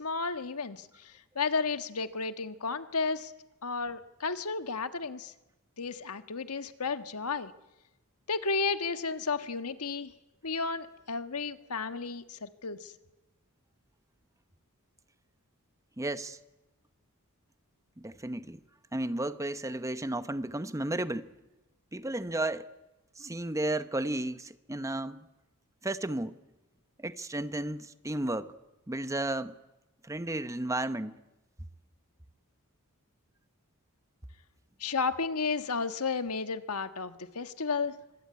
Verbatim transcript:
Small events, whether it's decorating contests or cultural gatherings, these activities spread joy. They create a sense of unity beyond every family circles. Yes, definitely. I mean, workplace celebration often becomes memorable. People enjoy seeing their colleagues in a festive mood. It strengthens teamwork, builds a friendly environment. Shopping is also a major part of the festival.